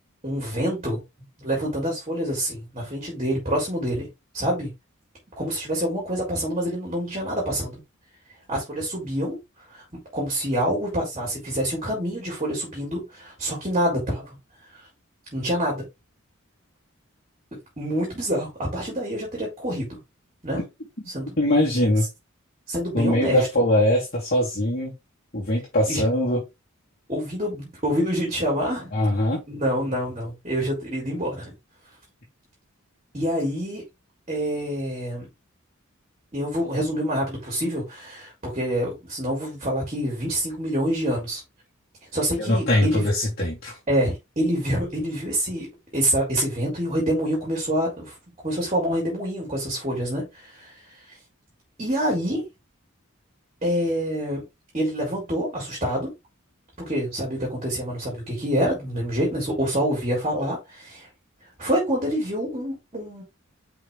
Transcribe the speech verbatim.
um vento levantando as folhas assim, na frente dele, próximo dele, sabe? Como se tivesse alguma coisa passando, mas ele não, não tinha nada passando. As folhas subiam, como se algo passasse, fizesse um caminho de folhas subindo, só que nada tava. Não tinha nada. Muito bizarro. A partir daí eu já teria corrido, né? Sendo, Imagina, sendo no bem meio da honesto. floresta, sozinho, o vento E passando. ouvindo, ouvindo gente chamar? Aham. Não, não, não. Eu já teria ido embora. E aí, é, eu vou resumir o mais rápido possível, porque senão eu vou falar aqui vinte e cinco milhões de anos. Só sei Eu não que tenho todo ele, esse tempo. é, ele viu, ele viu esse, essa- esse vento e o redemoinho começou a, começou a se formar um redemoinho com essas folhas, né? E aí, é, ele levantou, assustado, porque sabia o que acontecia, mas não sabia o que que era, do mesmo jeito, né? Ou só ouvia falar. Foi quando ele viu um, um